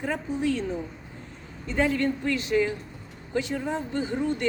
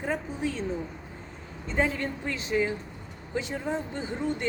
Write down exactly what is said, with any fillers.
краплину. І далі він пише: «Хоч рвав би груди